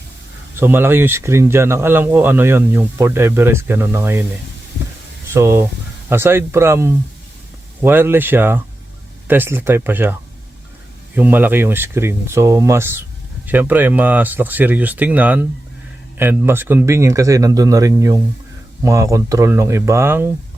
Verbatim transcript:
So malaki yung screen dyan. Ang alam ko ano yon, yung Ford Everest, ganun na ngayon eh. So aside from wireless siya, Tesla type pa siya. Yung malaki yung screen. So mas, syempre mas luxurious tingnan and mas convenient kasi nandun na rin yung mga control ng ibang